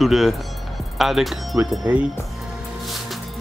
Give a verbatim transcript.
Do the attic with the hay.